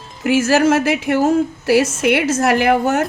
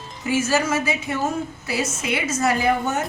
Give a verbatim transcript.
फ्रीझरमध्ये ठेवून ते सेट झाल्यावर